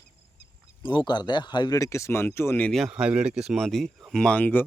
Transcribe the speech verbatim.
ਉਹ ਕਰਦਾ ਹਾਈਬ੍ਰਿਡ ਕਿਸਮਾਂ ਝੋਨੇ ਦੀਆਂ ਹਾਈਬ੍ਰਿਡ ਕਿਸਮਾਂ ਦੀ ਮੰਗ